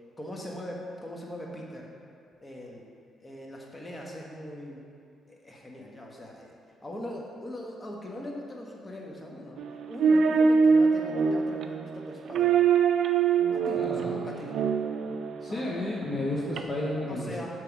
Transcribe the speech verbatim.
cómo se mueve, cómo se mueve Peter en, en las peleas es muy es genial, ya, o sea, a uno, uno, aunque no le gustan los superhéroes a uno, uno le gusta la espada. ¿A ti no nunca te gusta? Sí, a mí me gusta Spider-Man. O sea,